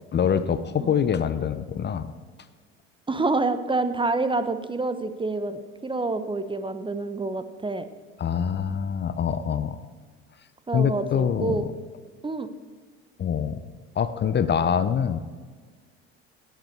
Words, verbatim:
너를 더 커 보이게 만드는구나. 어, 약간 다리가 더 길어지게, 만- 길어 보이게 만드는 것 같아. 아, 어, 어. 근데 또, 그래가지고, 응, 어, 아, 근데 나는